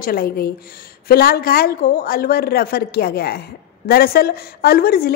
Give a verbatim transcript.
चलाई गई। फिलहाल घायल को अलवर रेफर किया गया है। दरअसल अलवर जिले